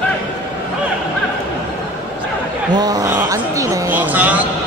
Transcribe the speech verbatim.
와, 안 뛰네.